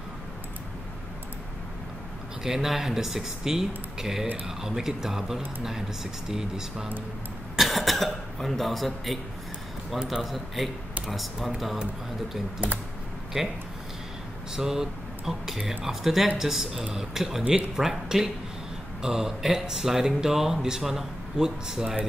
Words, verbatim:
Okay, nine hundred sixty. Okay, uh, I'll make it double. nine hundred sixty. This one. one thousand eight. one thousand eight plus one thousand one hundred twenty. Okay. So, okay. After that, just uh, click on it. Right click. Uh, add sliding door. This one. Wood sliding.